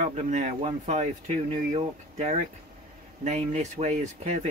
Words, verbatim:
Problem there, one five two New York, Derek. Name this way is Kevin.